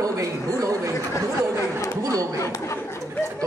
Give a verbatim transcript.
हो गई, भूल हो गई, भूल हो गई, भूल हो गई।